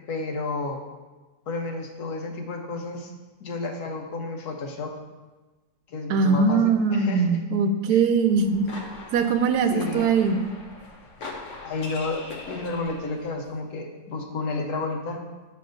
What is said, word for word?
pero por lo menos todo ese tipo de cosas yo las hago como en Photoshop, que es mucho más fácil. Ah, ok. O sea, ¿cómo le haces tú Sí, ahí? ahí yo normalmente lo que hago es como que busco una letra bonita